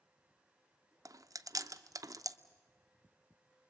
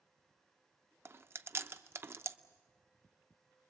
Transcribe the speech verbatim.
(no speech)